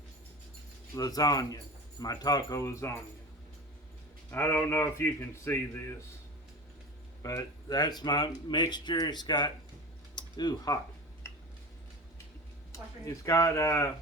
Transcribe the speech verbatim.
lasagna, my taco lasagna. I don't know if you can see this, but that's my mixture. It's got, ooh, hot. It's got uh,